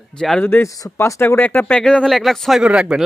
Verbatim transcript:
যে আর যদি পাঁচটা করে একটা প্যাকেজ তাহলে এক লাখ ছয় করে রাখবেন।